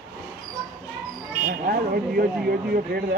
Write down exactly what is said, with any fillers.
हाँ हाँ जियो जियो जियो खेल